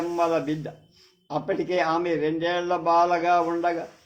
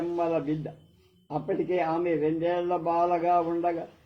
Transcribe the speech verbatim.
బిడ్డ. అప్పటికే ఆమె రెండేళ్ల బాలగా ఉండగా